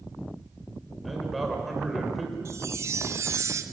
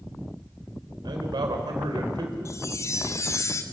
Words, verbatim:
And about one hundred fifty.